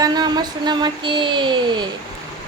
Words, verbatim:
জানো আমার সোনামাকে